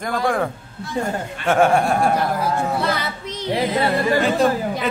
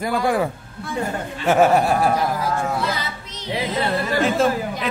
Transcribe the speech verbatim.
Jangan lupa. Ito,